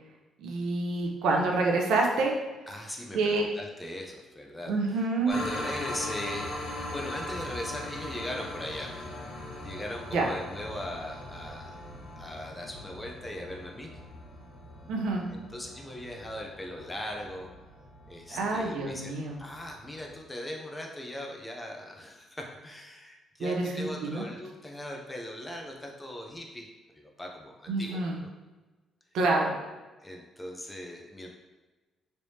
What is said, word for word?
Y cuando regresaste, Ah, sí, me ¿qué? preguntaste eso, es verdad. Ujú. Cuando regresé, bueno, antes de regresar, ellos llegaron por allá. Llegaron como Ya. de nuevo a a a darse una vuelta y a verme a mí. Ujú. Entonces, yo me había dejado el pelo largo, Ay, este, me Dios dicen: mío. "Ah, mira, tú te dejo un rato y ya ya Ya ya eres tienes hippie, otro ¿no? look, te has dejado el pelo largo, estás todo hippie". Mi papá como antiguo, pues, Ujú. ¿no? Claro. Entonces, mi